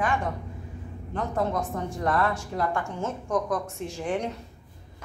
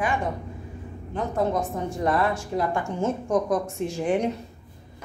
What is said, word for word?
Ó, não estão gostando de lá, acho que lá tá com muito pouco oxigênio.